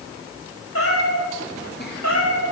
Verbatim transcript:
(no speech)